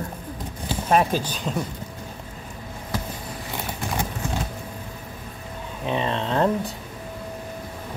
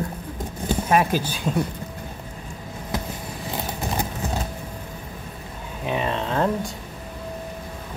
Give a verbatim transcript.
packaging. And